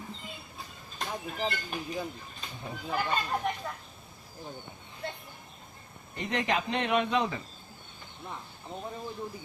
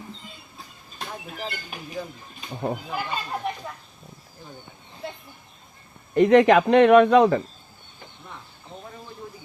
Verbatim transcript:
এই যে কি আপনি রস জাল দেন?